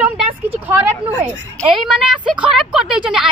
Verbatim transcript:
Dance किछि खराब नुहे एई माने आसी खराब कर देइछन।